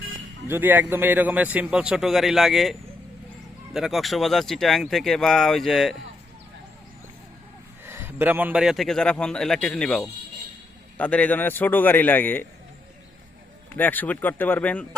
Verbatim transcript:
যদি একদম এই রকমের সিম্পল ছোট গাড়ি লাগে, যারা কক্সবাজার চিটাগাং থেকে বা ওই যে ব্রাহ্মণবাড়িয়া থেকে যারা ফোন ইলেকট্রিক নিবাও, তাদের এই ধরনের ছোট গাড়ি লাগে, একশো ফিট করতে পারবেন।